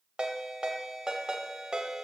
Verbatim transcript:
(no speech)